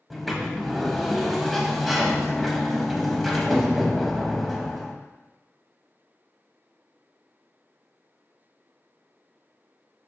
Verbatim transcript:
(no speech)